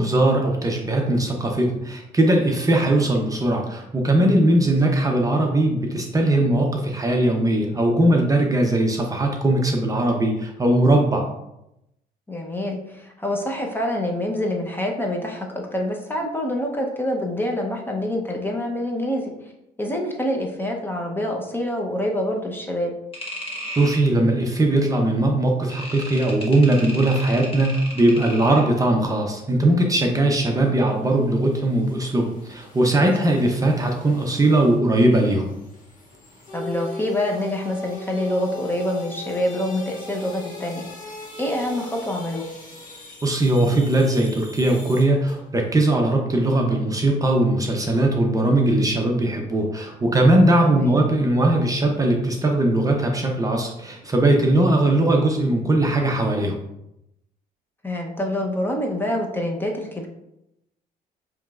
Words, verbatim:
هزار أو تشبيهات من ثقافتنا، كده الإفيه هيوصل بسرعة، وكمان الميمز الناجحة بالعربي بتستلهم مواقف الحياة اليومية أو جمل دارجة زي صفحات كوميكس بالعربي أو مربع. جميل. هو صح فعلا ان الميمز اللي من حياتنا بيضحك اكتر، بس ساعات برضه النكت كده بتضيع لما احنا بنيجي نترجمها من الانجليزي. ازاي نخلي الافيهات العربية اصيلة وقريبة برضه للشباب؟ شوفي لما الإفيه بيطلع من م- موقف حقيقي أو جملة بنقولها في حياتنا بيبقى للعربي طعم خاص، انت ممكن تشجعي الشباب يعبروا بلغتهم وبأسلوبهم، وساعتها الإفيهات هتكون أصيلة وقريبة ليهم. طب لو في بلد نجح مثلا يخلي لغته قريبة من الشباب رغم تأثير اللغات التانية، ايه اهم خطوة عملوها؟ بُصّي، هو في بلاد زي تركيا وكوريا ركّزوا على ربط اللغة بالموسيقى والمسلسلات والبرامج اللي الشباب بيحبوها، وكمان دعموا تمام. المواهب المواهب الشابة اللي بتستخدم لغتها بشكل عصري، فبقت اللغة اللغة جزء من كل حاجة حواليهم. فاهم. طب لو البرامج بقى والترندات الكبيرة